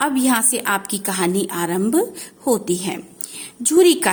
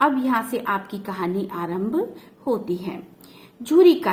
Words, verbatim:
अब यहाँ से आपकी कहानी आरंभ होती है। झूरी का